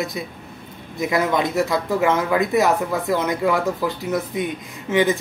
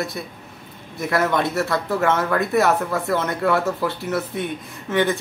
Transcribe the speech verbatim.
যেখানে বাড়িতে থাকতো গ্রামের বাড়িতে, আশেপাশে অনেকে হয়তো ফষ্টি নষ্টি মেরেছে।